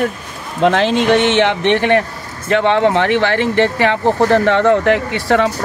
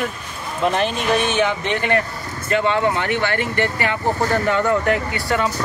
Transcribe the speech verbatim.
बनाई नहीं गई। आप देख लें, जब आप हमारी वायरिंग देखते हैं आपको खुद अंदाज़ा होता है किस तरह